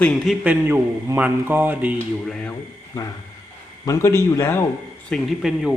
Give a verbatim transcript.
สิ่งที่เป็นอยู่มันก็ดีอยู่แล้วนะมันก็ดีอยู่แล้วสิ่งที่เป็นอยู่